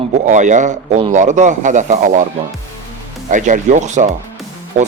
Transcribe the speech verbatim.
Bu ayə onları da hədəfə alarmı? Əgər yoxsa, o